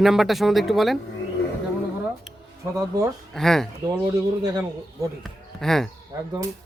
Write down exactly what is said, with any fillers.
নাম্বারটা সম্বন্ধে একটু বলেন। যেমন ধরো ছদাত বস, হ্যাঁ, ডবল বডি গরু দেখেন, বডি হ্যাঁ একদম